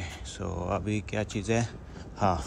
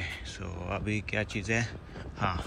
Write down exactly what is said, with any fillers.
सो so, अभी क्या चीज़ है, हाँ